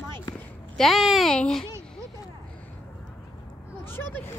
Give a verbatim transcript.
Mine. Dang. Look at that. Look, show the